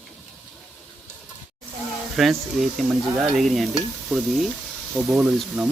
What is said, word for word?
Friends ఇవైతే మంచిగా వేగినాయండి. ఇప్పుడు ఇది ఒక బౌల్లో తీసుకున్నాము.